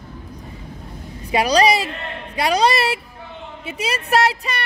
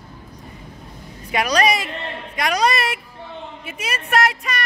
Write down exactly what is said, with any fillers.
He's got a leg. He's got a leg. Get the inside top.